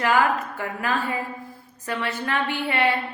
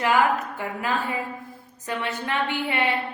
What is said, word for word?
chart करना है, समझना भी है